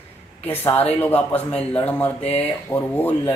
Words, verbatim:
कि सारे लोग आपस में लड़ मरते और वो लड़